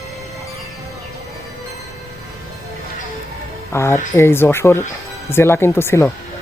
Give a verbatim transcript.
আর এই যশোর জেলা কিন্তু ছিল